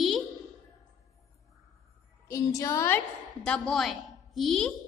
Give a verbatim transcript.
He injured the boy. He